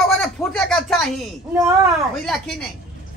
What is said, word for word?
फूटे का चाहिए ना बुझला कि नहीं।